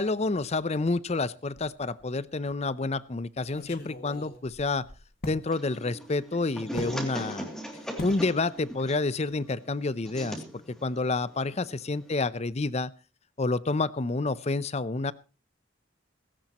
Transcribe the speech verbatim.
diálogo nos abre mucho las puertas para poder tener una buena comunicación, siempre y cuando, pues, sea dentro del respeto y de una un debate, podría decir, de intercambio de ideas, porque cuando la pareja se siente agredida o lo toma como una ofensa o una